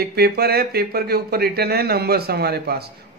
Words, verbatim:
एक पेपर है, पेपर के ऊपर रिटन है नंबर्स हमारे पास,